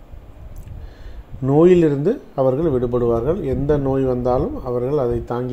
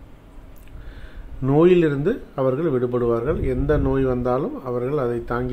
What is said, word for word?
நோயிலிருந்து அவர்கள் விடுபடுவார்கள். எந்த நோய் வந்தாலும் அவர்கள் அதை தாங்கி